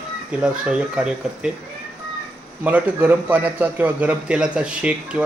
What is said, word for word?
तिला सहयोग कार्य करते. मला वाटतं गरम पाण्याचा किंवा गरम तेलाचा शेक किंवा